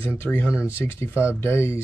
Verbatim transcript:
In three hundred sixty-five days,